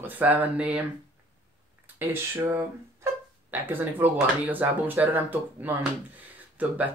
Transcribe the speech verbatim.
felvenném, és hát elkezdeni vlogolni igazából, most erről nem tudok nagyon többet